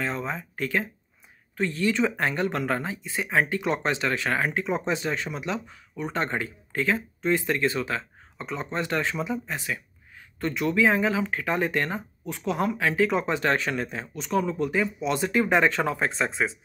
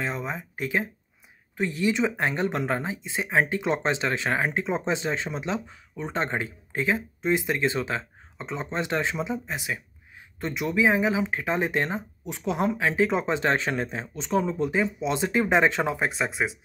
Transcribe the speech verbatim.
आया हुआ है, ठीक है। तो ये जो एंगल बन रहा है ना, इसे एंटी क्लॉकवाइज डायरेक्शन है। एंटी क्लॉकवाइज डायरेक्शन मतलब उल्टा घड़ी, ठीक है, जो इस तरीके से होता है, और क्लॉकवाइज डायरेक्शन मतलब ऐसे। तो जो भी एंगल हम थीटा लेते हैं ना, उसको हम एंटी क्लॉकवाइज डायरेक्शन लेते हैं, उसको हम लोग बोलते हैं positive direction of x axis.